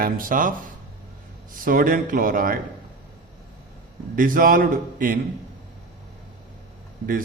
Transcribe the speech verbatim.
grams of sodium chloride dissolved in